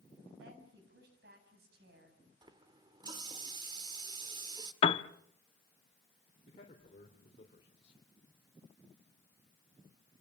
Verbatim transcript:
Then he pushed back his chair. The caterpillar is the first.